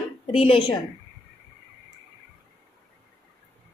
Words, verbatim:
relation.